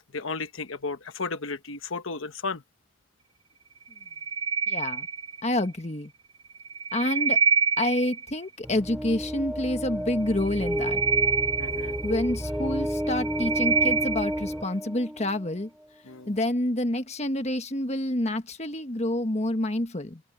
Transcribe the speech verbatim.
They only think about affordability, photos, and fun. Yeah, I agree. And I think education plays a big role in that. Hmm. When schools start teaching kids about responsible travel, then the next generation will naturally grow more mindful.